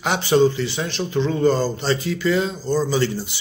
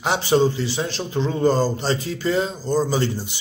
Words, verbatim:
absolutely essential to rule out I T P A or malignancy.